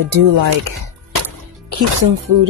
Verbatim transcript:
do like keep some food